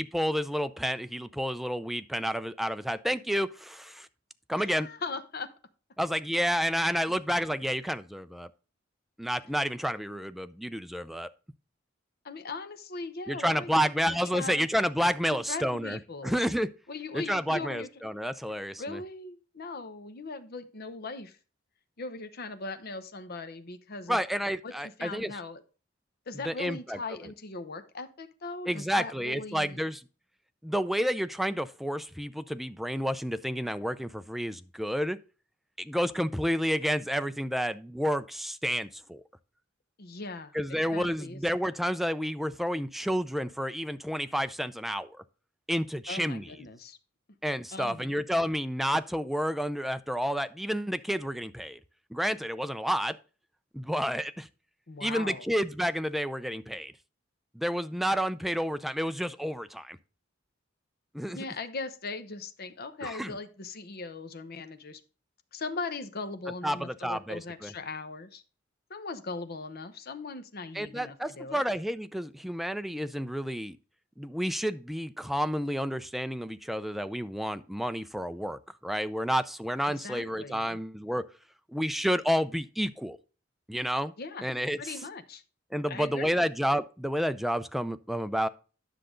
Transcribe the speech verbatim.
he pulled his little pen. He pulled his little weed pen out of his out of his hat. Thank you. Come again. I was like, yeah, and I, and I looked back. I was like, yeah, you kind of deserve that. Not not even trying to be rude, but you do deserve that. I mean, honestly, yeah. You're trying to blackmail. I was gonna say you're trying to blackmail a stoner. well, you, you're well, trying to blackmail you, a stoner. That's hilarious. Really? To me. No, you have like no life. You're over here trying to blackmail somebody because right, and I what I, you found I think it's out. Does that really tie into your work ethic though? Exactly. Really... It's like there's the way that you're trying to force people to be brainwashed into thinking that working for free is good. It goes completely against everything that work stands for. Yeah, because there exactly. was there were times that we were throwing children for even twenty-five cents an hour into oh chimneys and stuff, oh and you're telling me not to work under after all that. Even the kids were getting paid. Granted, it wasn't a lot, but wow. even the kids back in the day were getting paid. There was not unpaid overtime; it was just overtime. Yeah, I guess they just think, okay, like the C E Os or managers, somebody's gullible enough top of the top, those basically. Extra hours. Someone's gullible enough. Someone's naive and that, enough That's the part it. I hate because humanity isn't really... We should be commonly understanding of each other that we want money for our work, right? We're not we're not exactly. in slavery times. We're we should all be equal, you know? Yeah, and it's, pretty much. And the I but agree. the way that job the way that jobs come about